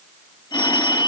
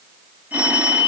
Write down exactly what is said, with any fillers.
(no speech)